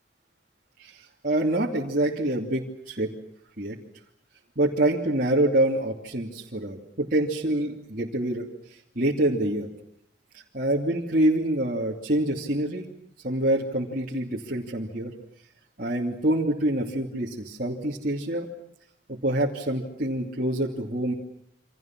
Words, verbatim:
Uh, not exactly a big trip yet, but trying to narrow down options for a potential getaway later in the year. I've been craving a change of scenery, somewhere completely different from here. I'm torn between a few places, Southeast Asia, or perhaps something closer to home.